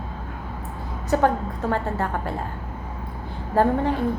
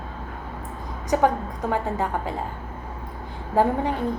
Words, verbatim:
Kasi pag tumatanda ka pala, dami mo nang